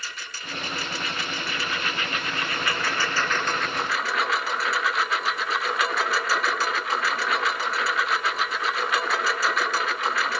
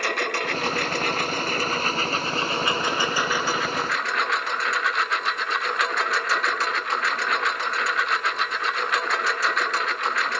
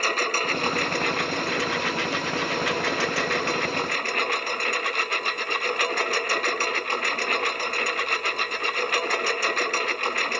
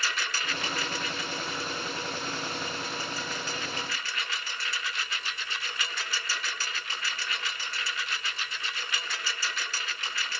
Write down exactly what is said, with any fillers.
(no speech)